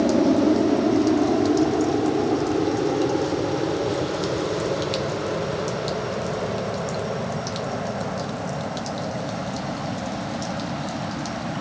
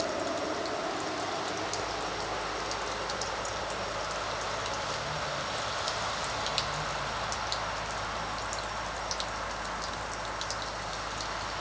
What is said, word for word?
(no speech)